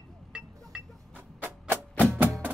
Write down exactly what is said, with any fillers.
(no speech)